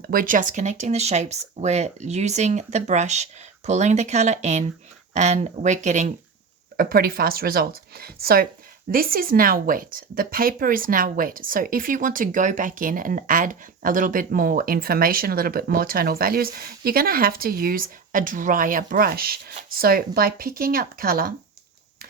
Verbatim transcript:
we're just connecting the shapes. We're using the brush, pulling the color in, and we're getting a pretty fast result. So this is now wet. The paper is now wet. So if you want to go back in and add a little bit more information, a little bit more tonal values, you're going to have to use a drier brush. So by picking up color